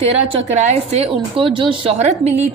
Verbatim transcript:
तेरा चक्राए से उनको जो शोहरत मिली